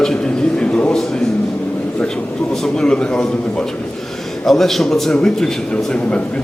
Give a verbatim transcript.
Бачать і діти, і дорослі, так що тут особливо негаразду не бачили. Але щоб це виключити, оцей момент,